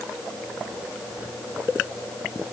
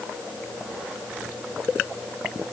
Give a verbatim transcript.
(no speech)